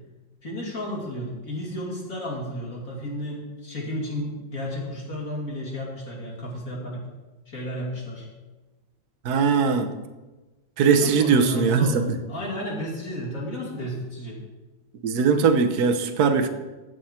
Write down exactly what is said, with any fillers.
Filmde şu anlatılıyordu. İllüzyonistler anlatılıyordu. Hatta filmde çekim için gerçek kuşlardan bile şey yapmışlar yani kafeste yaparak şeyler yapmışlar. Ha, Prestiji diyorsun ya sen. Aynen aynen Prestiji dedim. Sen biliyor musun Prestiji? İzledim tabii ki ya, süper bir film.